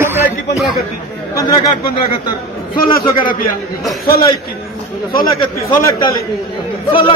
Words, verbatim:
पंद्रह इक्की पंद्रह इकतीस पंद्रह का आठ पंद्रह इकहत्तर सोलह सौ ग्यारह रुपया सोलह इक्कीस सोलह इकतीस सोलह इकतालीस सोलह